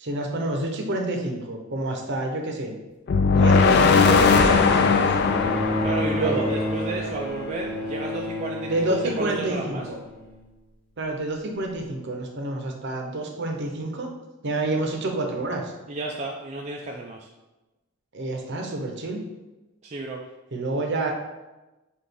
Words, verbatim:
Si nos ponemos de ocho y cuarenta y cinco, como hasta, yo qué sé. Claro, y luego después de eso, al volver, llegas doce y cuarenta y cinco. De doce y cuarenta y cinco. Claro, de doce y cuarenta y cinco nos ponemos hasta dos y cuarenta y cinco. Ya hemos hecho cuatro horas. Y ya está, y no tienes que hacer más. Y ya está, súper chill. Sí, bro. Y luego ya